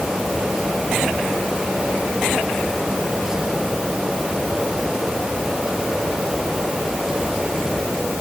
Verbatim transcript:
(no speech)